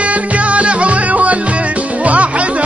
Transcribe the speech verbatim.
القالع ويولد واحد